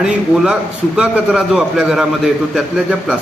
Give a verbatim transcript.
आणि ओला सुका कचरा जो आपल्या घरामध्ये येतो त्यातल्या ज्या प्लास्टिक